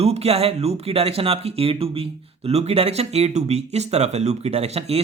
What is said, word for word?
loop क्या है, loop की डायरेक्शन आपकी ए टू बी, तो लूप की डायरेक्शन ए टू बी इस तरफ है, लूप की डायरेक्शन ए